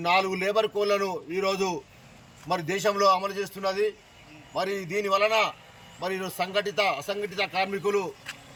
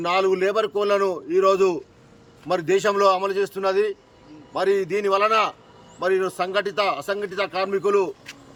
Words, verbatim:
నాలుగు లేబర్ కోడ్లను ఈరోజు మరి దేశంలో అమలు చేస్తున్నది. మరి దీని వలన మరి సంఘటిత అసంఘటిత కార్మికులు